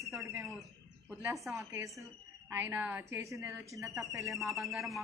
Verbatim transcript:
తోటి మేము వదిలేస్తాం ఆ కేసు. ఆయన చేసింది ఏదో చిన్న తప్పేలే, మా బంగారం